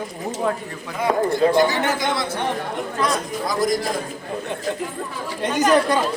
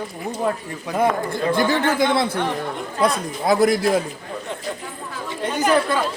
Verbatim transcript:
माणसं आगोरी दिवाळी